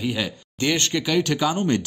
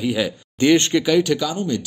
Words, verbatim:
है। देश के कई ठिकानों में